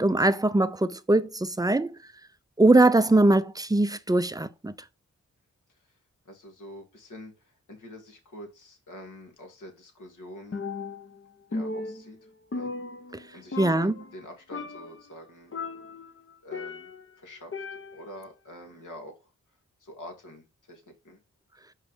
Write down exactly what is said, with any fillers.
macht, um einfach mal kurz ruhig zu sein oder dass man mal tief durchatmet. Also, so bisschen entweder sich kurz, ähm, aus der Diskussion, ja, rauszieht, ne, und sich auch Ja. den Abstand sozusagen, ähm, verschafft oder, ähm, ja auch so Atemtechniken.